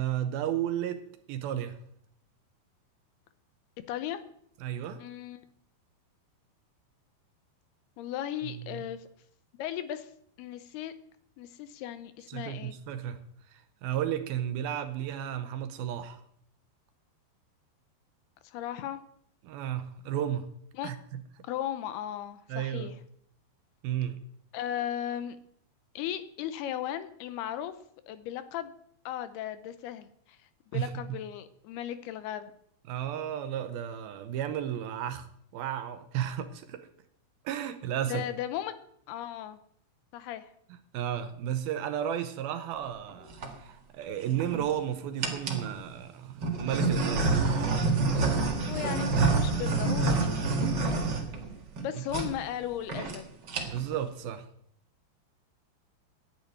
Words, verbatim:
دولة إيطاليا. ايطاليا. أيوة. مم. والله آه، في بالي بس نسيت نسيت يعني مش اسمها فاكر- مش ايه. فاكرة. أقول لك كان بيلعب ليها محمد صلاح. صراحة. آه روما. مم... روما، اه أيوة. صحيح. امم أم... ايه إيه الحيوان المعروف بلقب، اه ده ده سهل، بلقب الملك الغاب. آه لا ده بيعمل عخ واو. ده الأسد. ده ممكن. اه صحيح. آه بس أنا رأيي الصراحة آه، النمر هو المفروض يكون آه، ملك الغابة. هو يعني مش بالضرورة يعني، بس هم قالوا الأسد. بالظبط صح.